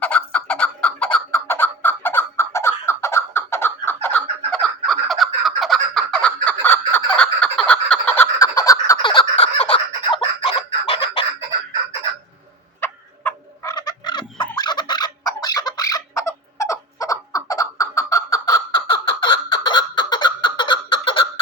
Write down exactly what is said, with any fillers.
(no speech)